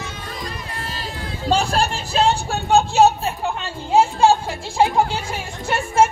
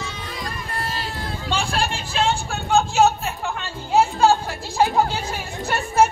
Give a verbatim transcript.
Możemy wziąć głęboki oddech, kochani. Jest dobrze. Dzisiaj powietrze jest czyste.